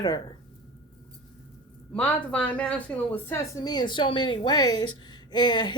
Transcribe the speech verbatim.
My divine masculine was testing me in so many ways, and